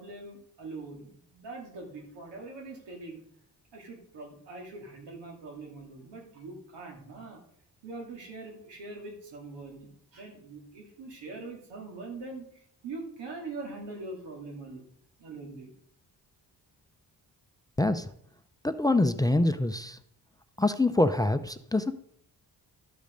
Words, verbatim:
live alone. That's the big point. Everyone is telling I should prob- I should handle my problem alone, but you can't. Huh? You have to share share with someone. Then you, if you share with someone, then you can you handle your problem alone. Alone. Yes, that one is dangerous. Asking for help doesn't